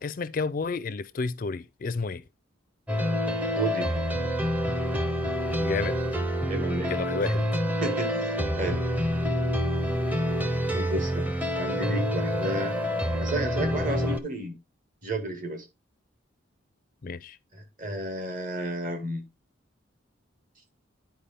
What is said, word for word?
اسم الكاوبوي اللي في توي ستوري اسمه ايه؟ ودي. جامد. جامد كده واحد واحد. طيب بص، عندي ليك واحدة. هسألك هسألك واحدة مثلا ممكن جيوغرافي بس. ماشي. آم،